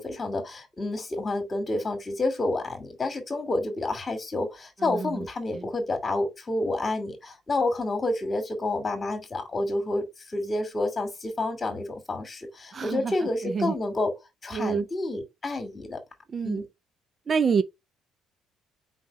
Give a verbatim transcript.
非常的嗯喜欢跟对方直接说我爱你，但是中国就比较害羞，像我父母嗯，他们也不对，会表达我出我爱你，那我可能会直接去跟我爸妈讲，我就会直接说像西方这样的一种方式，我觉得这个是更对，能够传嗯，递爱意的吧，嗯。嗯，那你